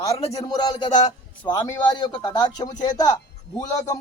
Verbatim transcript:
కారణ జన్మురాలు కదా, స్వామి వారి యొక్క కటాక్షము చేత భూలోకం